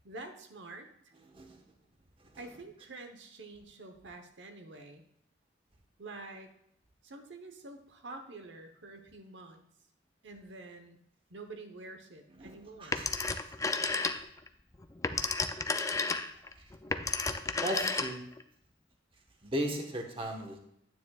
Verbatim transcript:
That's smart. I think trends change so fast anyway. Like, something is so popular for a few months and then nobody wears it anymore. That's true. Basics are timeless.